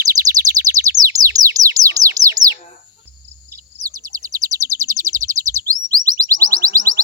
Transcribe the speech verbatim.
(no speech)